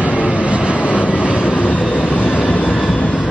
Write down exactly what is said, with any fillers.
(no speech)